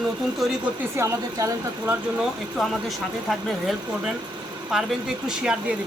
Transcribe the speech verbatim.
নতুন তৈরি করতেছি, আমাদের চ্যানেলটা তোলার জন্য একটু আমাদের সাথে থাকবেন, হেল্প করবেন, পারবেন তো একটু শেয়ার দিয়ে দিবেন।